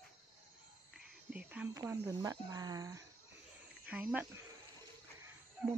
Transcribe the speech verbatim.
để tham quan vườn mận và hái mận.